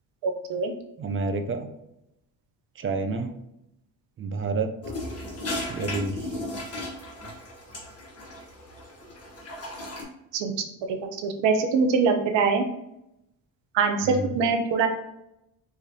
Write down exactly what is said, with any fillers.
Okay. America, China, Bharat या रूस। सोच पड़ेगा, सोच। वैसे तो मुझे लग रहा है आंसर मैं थोड़ा